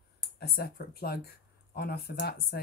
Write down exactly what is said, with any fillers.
a separate plug on offer that, so